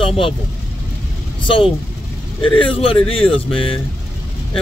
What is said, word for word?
some of them. So it is what it is, man.